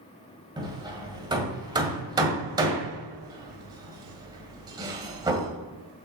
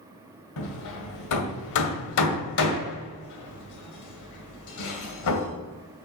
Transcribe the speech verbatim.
(no speech)